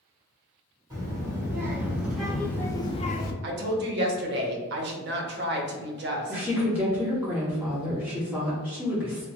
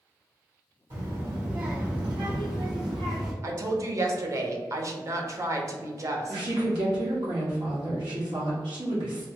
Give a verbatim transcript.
I told you yesterday I should not try to be just. If she could get to her grandfather, she thought she would be